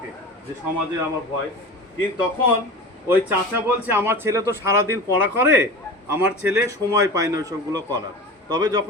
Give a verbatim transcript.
যে সমাজে আমার ভয়। কিন্তু তখন ওই চাচা বলছে আমার ছেলে তো সারাদিন পড়া করে, আমার ছেলে সময় পায় না ওইসবগুলো করার। তবে যখন